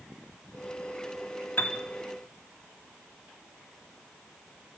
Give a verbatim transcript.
(no speech)